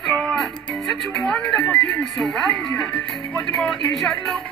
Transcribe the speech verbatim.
Such wonderful things surround you, but more is your love.